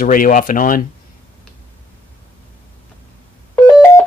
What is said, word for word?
the radio off and on.